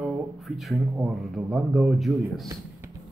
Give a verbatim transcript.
featuring Orlando Julius.